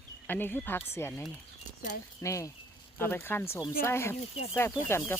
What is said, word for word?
อันนี้คือผักเสียนนี่นี่ใช่นี่เอาไปคั่นสมไส้แซ่บเพื่อกันกับ